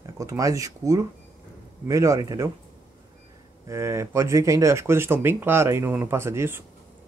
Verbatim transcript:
Quanto mais escuro, melhor, entendeu? É, pode ver que ainda as coisas estão bem claras aí no, no passa-disso.